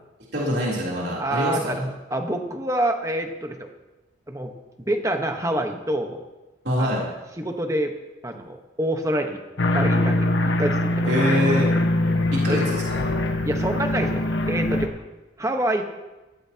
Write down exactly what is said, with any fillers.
行ったことないんですよね、まだ。ありますか？ああ、僕は、えーっとですね、もうベタなハワイと、ああのは仕事であのオーストラリアに行った行ったんで、いっかげつ行ったい。ことあります。ええー、いっかげつですか？いや、そんなにないですよ。えーっとね、ハワイ